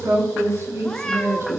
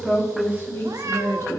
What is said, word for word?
Coke with sweet Smirnoff.